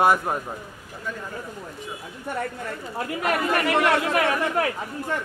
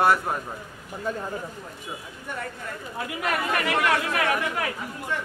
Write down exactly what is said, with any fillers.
बस बस बस अर्जुन सर राइट में राइट अर्जुन भाई अर्जुन भाई अर्जुन भाई अर्जुन सर